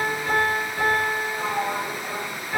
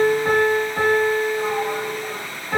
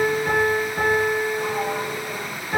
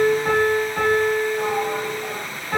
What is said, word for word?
(no speech)